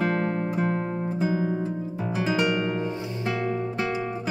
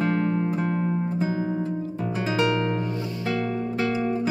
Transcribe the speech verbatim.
(no speech)